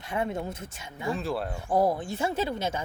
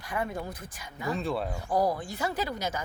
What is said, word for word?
바람이 너무 좋지 않나? 너무 좋아요. 어, 이 상태로 그냥 놔